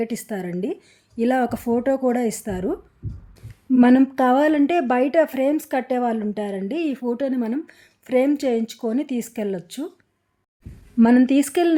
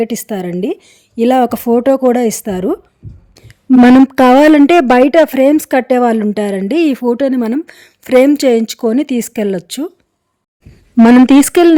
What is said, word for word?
ఇస్తారండి. ఇలా ఒక ఫోటో కూడా ఇస్తారు. మనం కావాలంటే బయట ఫ్రేమ్స్ కట్టే వాళ్ళు ఉంటారండి. ఈ ఫోటోని మనం ఫ్రేమ్ చేయించుకొని తీసుకెళ్ళొచ్చు. మనం తీసుకెళ్ళిన